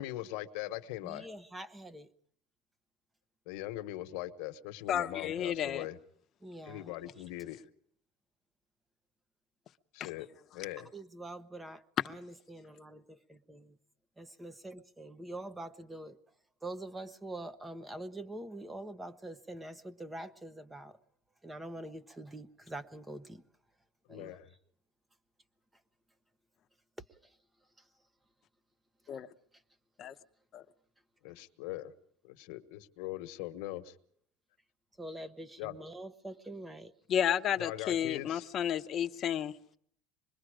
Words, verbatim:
Me was like that. I can't lie. Yeah, hot-headed. The younger me was like that, especially when my Sorry mom to hear passed that. away. Yeah. Anybody can get it. Shit, man. As well, but I, I understand a lot of different things. That's an ascension. We all about to do it. Those of us who are um eligible, we all about to ascend. That's what the rapture is about. And I don't want to get too deep because I can go deep. But man. Yeah. That's that's man. That's it. This world is something else. Told that bitch you motherfucking right. Yeah, I got a I got kid. Kids. My son is eighteen.